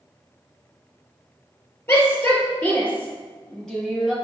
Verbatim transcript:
Mister Venus, do you